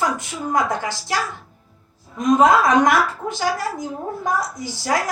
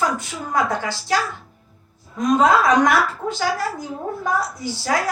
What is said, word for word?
fandrosoan'i Madagasikara mba hanampy koa zany ny olona izay